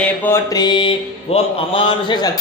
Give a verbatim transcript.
போற்றி. ஓம் அமானுஷ சக்தி